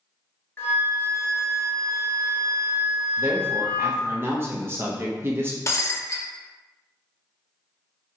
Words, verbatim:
Therefore, after announcing the subject, he dis